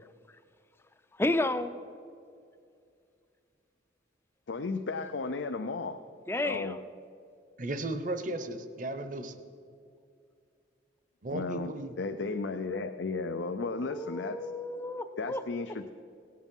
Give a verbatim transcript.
He gone. So he's back on air tomorrow. Damn. Um, I guess who the first guest is? Gavin Newsom. More well, people. They, they might, that, yeah. Well, well, listen, that's that's being strategic.